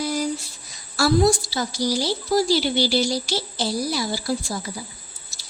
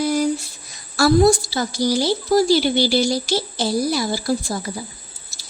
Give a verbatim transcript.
Friends, അമ്മൂസ് ടോക്കിങ്ങിലെ പുതിയൊരു വീഡിയോയിലേക്ക് എല്ലാവർക്കും സ്വാഗതം.